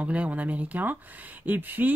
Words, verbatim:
anglais ou en américain. Et puis